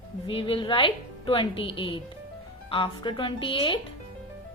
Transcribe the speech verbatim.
we will write twenty-eight. After twenty-eight,